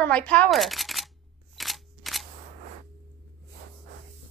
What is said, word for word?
my power.